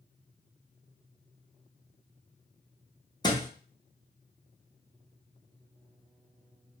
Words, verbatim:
(no speech)